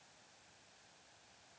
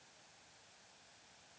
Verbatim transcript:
(no speech)